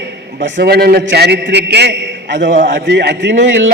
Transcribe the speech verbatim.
ಬಸವಣ್ಣನ ಚಾರಿತ್ರ್ಯಕ್ಕೆ ಅದು ಅತಿ ಅತಿನೂ ಇಲ್ಲ,